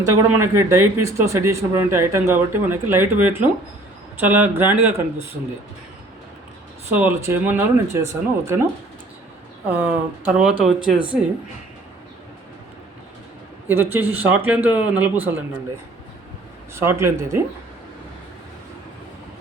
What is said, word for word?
అంతా కూడా మనకి డై పీస్తో సెట్ చేసినటువంటి ఐటమ్ కాబట్టి మనకి లైట్ వెయిట్లో చాలా గ్రాండ్గా కనిపిస్తుంది. సో వాళ్ళు చేయమన్నారు, నేను చేశాను. ఓకేనా. తర్వాత వచ్చేసి ఇది వచ్చేసి షార్ట్ లెంత్ నలుపూసలండి, షార్ట్ లెంత్ ఇది.